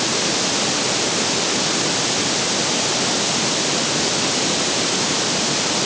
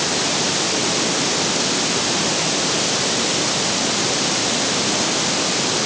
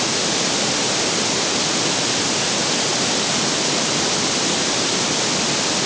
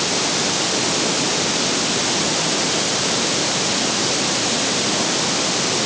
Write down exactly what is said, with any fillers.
(no speech)